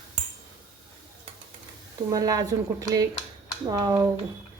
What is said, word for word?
तुम्हाला अजून कुठले